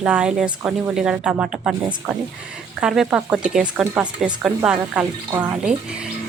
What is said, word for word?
ఇలా ఆయిల్ వేసుకొని ఉల్లిగడ్డ టమాటా పండు వేసుకొని కరివేపాకు కొద్దిగా వేసుకొని పసుపు వేసుకొని బాగా కలుపుకోవాలి.